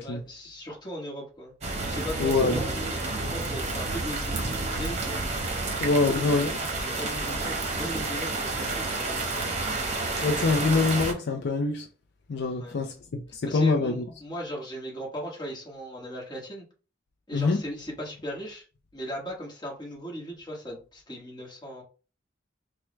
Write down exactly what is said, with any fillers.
Ouais, surtout en Europe, quoi. C'est pas trop. Ouais. Ouais, ouais. Ouais, c'est un vino au Maroc, c'est un peu un luxe. Genre, Ouais. enfin, c'est c'est- c'est pas Parce que moi, m- même. moi, genre, j'ai mes grands-parents, tu vois, ils sont en Amérique latine. Et genre, Mhm. c'est c'est pas super riche. Mais là-bas, comme c'est un peu nouveau, les villes, tu vois, ça, c'était mille neuf cents.